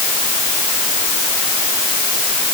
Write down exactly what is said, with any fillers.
(no speech)